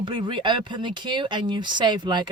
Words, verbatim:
Reopen the queue and you save like